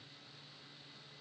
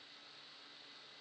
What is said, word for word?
(no speech)